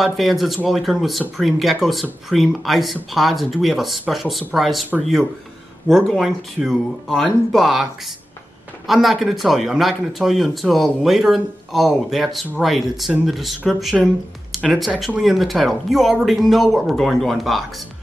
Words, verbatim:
Fans, it's Wally Kern with Supreme Gecko, Supreme Isopods, and do we have a special surprise for you? We're going to unbox, I'm not going to tell you, I'm not going to tell you until later, in, oh that's right, it's in the description, and it's actually in the title. You already know what we're going to unbox.